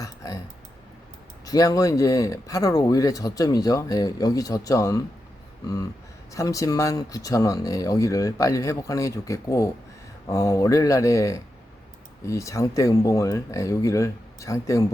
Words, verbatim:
예. 중요한 건 이제 팔월 오일의 저점이죠. 예, 여기 저점 음, 삼십만 구천 원 예, 여기를 빨리 회복하는 게 좋겠고, 어, 월요일 날에 이 장대 음봉을 예, 여기를 장대 음봉